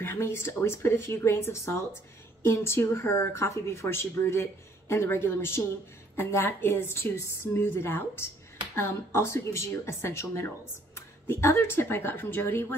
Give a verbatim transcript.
Grandma used to always put a few grains of salt into her coffee before she brewed it in the regular machine, and that is to smooth it out. Um, also gives you essential minerals. The other tip I got from Jody was